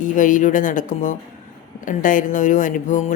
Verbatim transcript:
ഈ വഴിയിലൂടെ നടക്കുമ്പോൾ ഉണ്ടായിരുന്ന ഓരോ അനുഭവങ്ങൾ